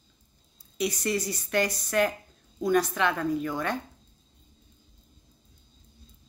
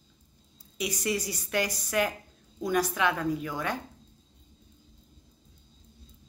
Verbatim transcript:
e se esistesse una strada migliore.